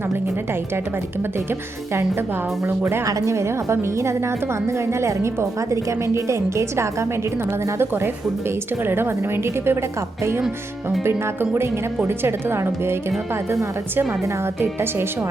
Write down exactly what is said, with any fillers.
നമ്മളിങ്ങനെ ടൈറ്റായിട്ട് വലിക്കുമ്പോഴത്തേക്കും രണ്ട് ഭാഗങ്ങളും കൂടെ അടഞ്ഞു വരും. അപ്പോൾ മീൻ അതിനകത്ത് വന്നു കഴിഞ്ഞാൽ ഇറങ്ങി പോകാതിരിക്കാൻ വേണ്ടിയിട്ട് എൻഗേജ്ഡ് ആക്കാൻ വേണ്ടിയിട്ട് നമ്മളതിനകത്ത് കുറേ ഫുഡ് വേസ്റ്റുകൾ ഇടും. അതിന് വേണ്ടിയിട്ട് ഇപ്പോൾ ഇവിടെ കപ്പയും പിണ്ണാക്കും കൂടി ഇങ്ങനെ പൊടിച്ചെടുത്തതാണ് ഉപയോഗിക്കുന്നത്. അപ്പോൾ അത് നിറച്ചും അതിനകത്ത് ഇട്ട ശേഷമാണ്